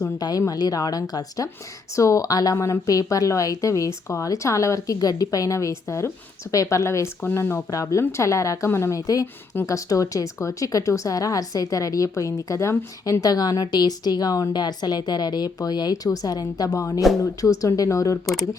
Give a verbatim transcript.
వస్తుంటాయి, మళ్ళీ రావడం కష్టం. సో అలా మనం పేపర్లో అయితే వేసుకోవాలి. చాలా వరకు గడ్డి పైన వేస్తారు. సో పేపర్లో వేసుకున్న నో ప్రాబ్లం. చల్లారాక మనమైతే ఇంకా స్టోర్ చేసుకోవచ్చు. ఇక్కడ చూసారా అరిసె అయితే రెడీ అయిపోయింది కదా, ఎంతగానో టేస్టీగా ఉండే అరిసెలు అయితే రెడీ అయిపోయాయి. చూసారా ఎంత బాగున్నాయి, చూస్తుంటే నోరూరిపోతుంది.